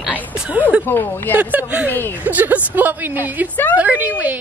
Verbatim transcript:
night. Ooh, yeah, just what we need. Just what we need. thirty weeks.